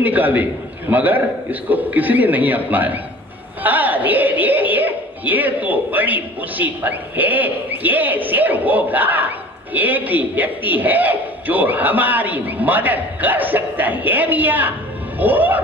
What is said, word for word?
निकाली, मगर इसको किसी ने नहीं अपनाया। अरे रे रे, ये तो बड़ी मुसीबत है, कैसे होगा? एक ही व्यक्ति है जो हमारी मदद कर सकता है मियां, और